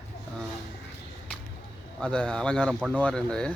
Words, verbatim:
அதை அலங்காரம் பண்ணுவார் என்று